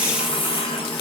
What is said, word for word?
(no speech)